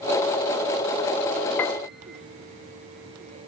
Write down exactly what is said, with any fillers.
(no speech)